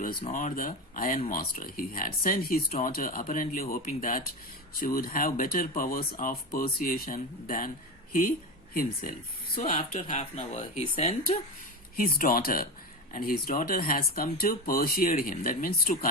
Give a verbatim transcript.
was not the ironmaster. He had sent his daughter apparently hoping that she would have better powers of persuasion than he himself. So after half an hour, he sent his daughter, and his daughter has come to persuade him. That means to